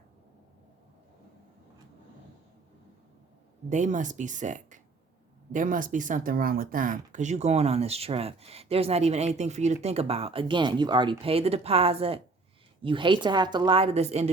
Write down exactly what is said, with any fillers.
They must be sick. There must be something wrong with them because you're going on this trip. There's not even anything for you to think about. Again, you've already paid the deposit. You hate to have to lie to this individual.